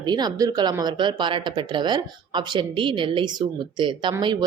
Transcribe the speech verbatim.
அப்படின்னு அப்துல் கலாம் அவர்களால் பாராட்ட பெற்றவர். Option D Nellai Su Muthu. தம்மை